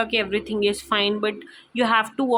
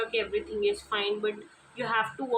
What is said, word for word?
okay, everything is fine, but you have to